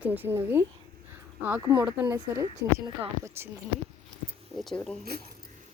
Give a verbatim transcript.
చిన్న చిన్నవి ఆకు ముడుతున్నాయి సరే చిన్న చిన్న కాపు వచ్చిందండి. ఇది చూడండి.